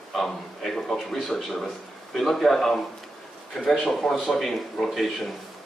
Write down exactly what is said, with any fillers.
um, Agricultural Research Service. They looked at um, conventional corn soybean rotation